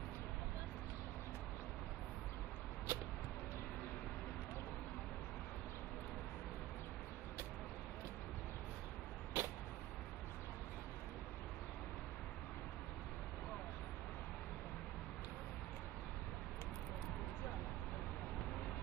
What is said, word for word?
(no speech)